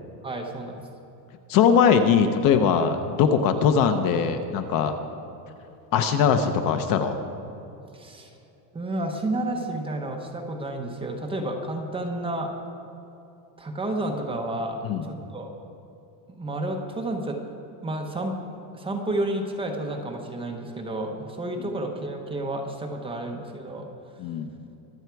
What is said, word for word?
はい、そうなんです。その前に、例えば、どこか登山で、なんか、足慣らしとかしたの？うん、足慣らしみたいなのはしたことないんですけど、例えば簡単な高尾山とかは、ちょっうん。と、まあ、あれは登山じゃ、まあ、散、散歩寄りに近い登山かもしれないんですけど、そういうところ系系はしたことあるんですけど、うん。